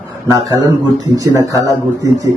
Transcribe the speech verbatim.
నా కళను గుర్తించి నా కళ గుర్తించి